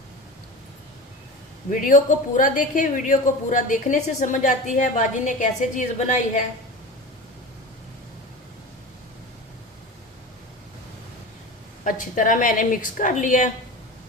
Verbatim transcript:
Video को पूरा देखें। वीडियो को पूरा देखने से समझ आती है बाजी ने कैसे चीज बनाई है। अच्छी तरह मैंने मिक्स कर लिया है।